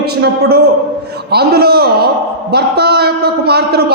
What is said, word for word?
వచ్చినప్పుడు అందులో భర్త యొక్క కుమార్తెను